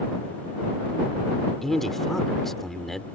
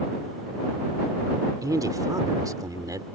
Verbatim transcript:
Andy Father, exclaimed Ned.